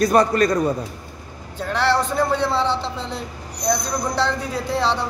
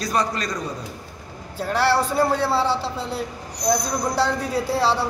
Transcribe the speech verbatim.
किस बात को लेकर हुआ था झगड़ा? उसने मुझे मारा था पहले, ऐसी भी गुंडागर्दी देते हैं यादव